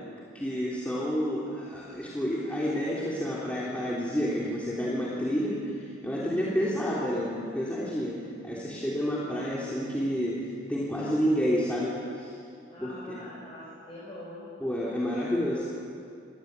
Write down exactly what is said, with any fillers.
que são, ah, tipo, a ideia de ser uma praia paradisíaca é que você pega uma trilha, é uma trilha pesada, né, pesadinha. Aí você chega numa praia, assim, que tem quase ninguém, sabe, porque Ah, nossa, terror. pô, é é maravilhoso.